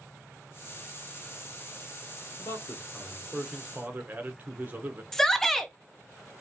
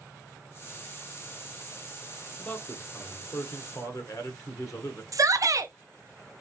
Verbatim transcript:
About this time, Percy's father added to his other... Stop it!